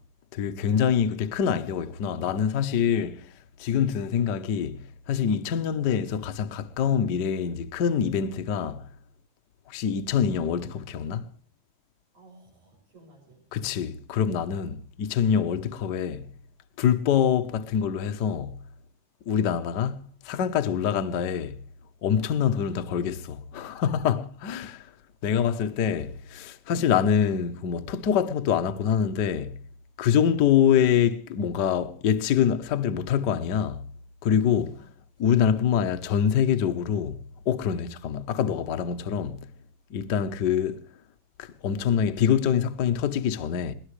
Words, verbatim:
되게 굉장히 그렇게 큰 아이디어가 있구나. 나는 사실 지금 드는 생각이 사실 이천 년대에서 가장 가까운 미래의 이제 큰 이벤트가 혹시 이천이 년 월드컵 기억나? 어, 기억나지? 그치. 그럼 나는 이천이 년 월드컵에 불법 같은 걸로 해서 우리나라가 사 강까지 올라간다에 엄청난 돈을 다 걸겠어. 내가 봤을 때 사실 나는 그 뭐 토토 같은 것도 안 하곤 하는데 그 정도의 뭔가 예측은 사람들이 못 할 거 아니야. 그리고 우리나라뿐만 아니라 전 세계적으로 어 그러네 잠깐만 아까 너가 말한 것처럼 일단 그, 그 엄청나게 비극적인 사건이 터지기 전에